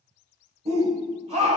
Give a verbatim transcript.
Ooh, ha!